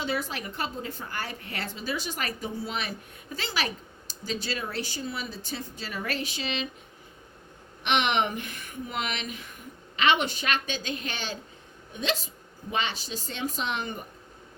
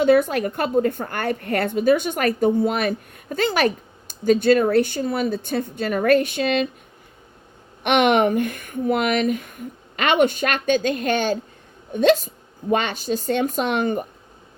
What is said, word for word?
there's like a couple different iPads, but there's just like the one, I think like the generation one, the tenth generation um one. I was shocked that they had this watch, the Samsung